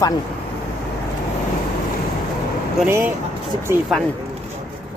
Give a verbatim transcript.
ฟันตัวนี้สิบสี่ฟัน